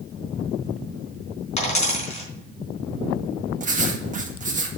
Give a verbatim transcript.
(no speech)